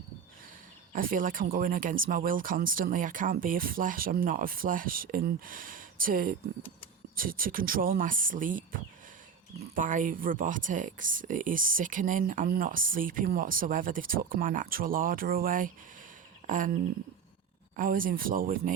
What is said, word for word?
I feel like I'm going against my will constantly. I can't be of flesh. I'm not of flesh. And to to, to control my sleep by robotics is sickening. I'm not sleeping whatsoever. They've took my natural order away. And I was in flow with nature.